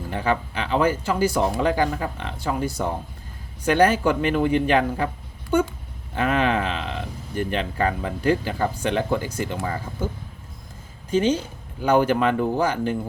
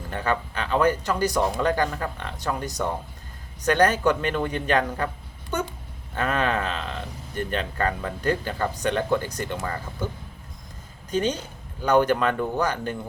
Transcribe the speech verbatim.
นะครับเอาไว้ช่องที่สองก็แล้วกันนะครับช่องที่สองเสร็จแล้วให้กดเมนูยืนยันครับปึ๊บอ่ายืนยันการบันทึกนะครับเสร็จแล้วกด exit ออกมาครับปึ๊บทีนี้เราจะมาดูว่าหนึ่ง